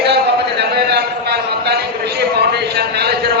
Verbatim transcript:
డెబ్బై వేల రూపాయల మొత్తాన్ని కృషి ఫౌండేషన్ మేనేజర్